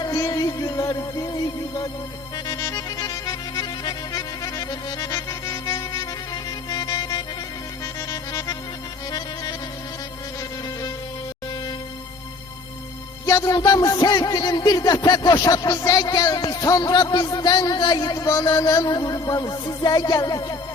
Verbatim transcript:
dirigilar dirigilar Yadında mı sevgilim bir defa koşa bize geldi, sonra bizden kayıp ananam kurban size geldik.